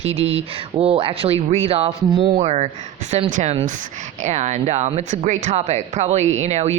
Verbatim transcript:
P D will actually read off more symptoms, and um, it's a great topic. Probably, you know, you